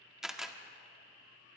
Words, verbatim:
(no speech)